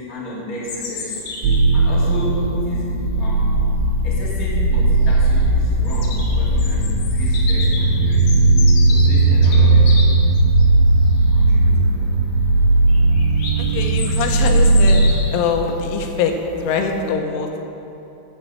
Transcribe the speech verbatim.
kind of the excesses. And also, it is um, excessive multitasking is wrong, but it can increase stress and stress. So this and all of it contribute to that. Okay, you've actually said uh, the effect, right, of